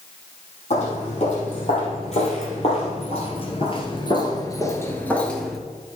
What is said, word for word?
(no speech)